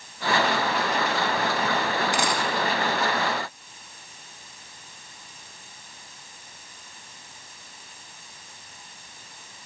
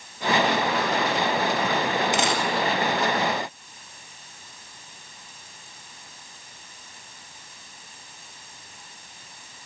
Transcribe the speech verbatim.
(no speech)